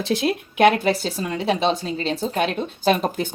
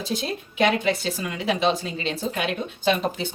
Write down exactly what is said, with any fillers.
వచ్చేసి carrot rice చేస్తున్నానండి. దానికి కావాల్సిన ఇంగ్రీడియంట్స్ క్యారెట్ సగం కప్ తీసుకున్నాను.